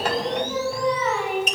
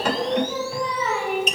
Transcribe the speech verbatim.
(no speech)